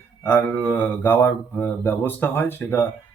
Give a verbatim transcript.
আর গাওয়ার ব্যবস্থা হয় সেটা